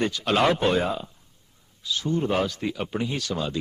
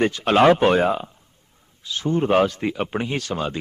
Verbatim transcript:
ਵਿੱਚ ਅਲਾਪ ਹੋਇਆ, ਸੂਰਦਾਸ ਦੀ ਆਪਣੀ ਹੀ ਸਮਾਧੀ